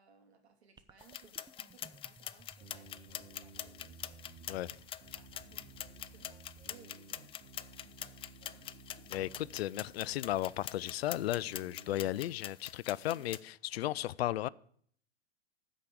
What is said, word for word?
on n'a pas fait l'expérience. Ouais. Mais écoute, euh, mer- merci de m'avoir partagé ça. Là, je, je dois y aller, j'ai un petit truc à faire, mais si tu veux, on se reparlera.